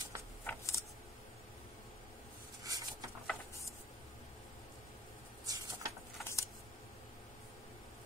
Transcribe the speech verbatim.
(no speech)